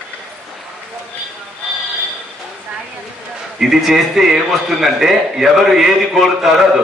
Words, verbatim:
ఇది చేస్తే ఏమొస్తుందంటే ఎవరు ఏది కోరుతారో అది